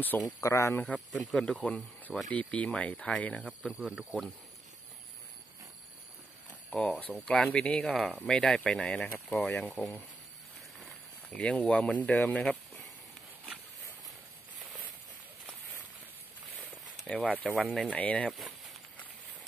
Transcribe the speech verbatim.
สงกรานต์นะครับเพื่อนๆทุกคนสวัสดีปีใหม่ไทยนะครับเพื่อนๆทุกคนก็สงกรานต์ปีนี้ก็ไม่ได้ไปไหนนะครับก็ยังคงเลี้ยงวัวเหมือนเดิมนะครับไม่ว่าจะวันไหนๆนะครับ